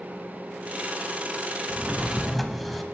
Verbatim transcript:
(no speech)